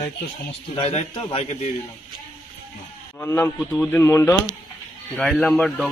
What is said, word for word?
দায়িত্ব সমস্ত দায় দায়িত্ব ভাইকে দিয়ে দিলাম। আমার নাম কুতুবুদ্দিন মন্ডল, গাড়ির নাম্বার